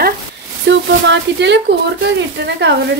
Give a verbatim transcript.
super മാർക്കറ്റിൽ കൂർക്ക കിട്ടുന്ന കവർ